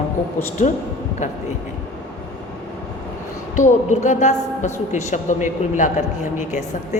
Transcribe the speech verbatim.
को पुष्ट करते हैं। तो दुर्गादास बसु के शब्दों में कुल मिलाकर के हम ये कह सकते